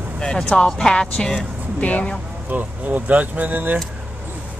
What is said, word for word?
Patching That's all patching, yeah. Daniel. Yeah. Little, little Dutchman in there.